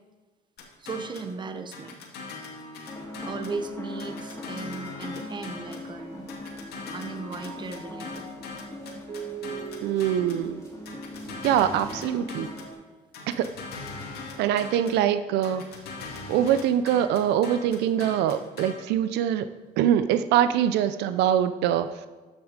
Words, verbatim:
social embarrassment. Always meets in at the end like an uninvited reunion. Hmm. Yeah, absolutely. And I think like uh, overthinker uh, overthinking the like future is partly just about uh,